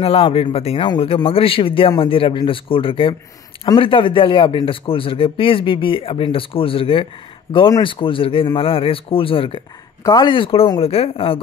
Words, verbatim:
என்னலாம் அப்படின்னு பார்த்தீங்கன்னா உங்களுக்கு மகரிஷி வித்யா மந்திர் அப்படின்ற ஸ்கூல் இருக்குது, அமிர்தா வித்யாலயா அப்படின்ற ஸ்கூல்ஸ் இருக்குது, பிஎஸ்பிபி அப்படின்ற ஸ்கூல்ஸ் இருக்குது, கவர்மெண்ட் ஸ்கூல்ஸ் இருக்குது, இந்த மாதிரிலாம் நிறைய ஸ்கூல்ஸும் இருக்குது. காலேஜஸ் கூட உங்களுக்கு